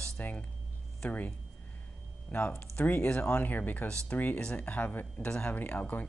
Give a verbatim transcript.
thing three. Now three isn't on here because three isn't have doesn't have any outgoing